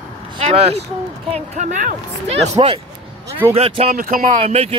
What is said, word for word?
Slash. And people can come out still. That's right. right. Still got time to come out and make it.